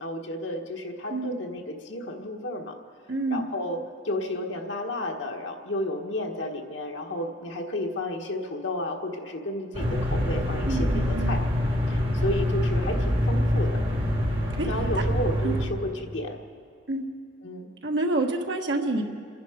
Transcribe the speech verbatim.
啊，我觉得就是它炖的那个鸡很入味儿嘛，然嗯。后又是有点辣辣的，然后又有面在里面，然后你还可以放一些土豆啊，或者是根据自己的口味放一些别的菜，所以就是还挺丰富的。诶，然后有那时候我就嗯。是会去点。嗯。嗯。啊，没有，我就突然想起你